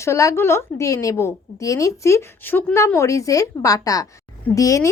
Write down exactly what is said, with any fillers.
মশলাগুলো দিয়ে নেব। দিয়ে নিচ্ছি শুকনা মরিচের বাটা, দিয়ে